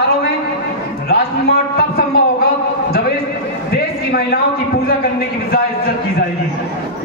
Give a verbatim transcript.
राष्ट्र निर्माण तब संभव होगा जब इस देश की महिलाओं की पूजा करने की बजाय इज्जत की जाएगी।